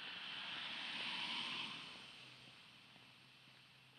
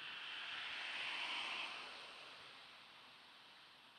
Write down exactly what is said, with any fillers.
(no speech)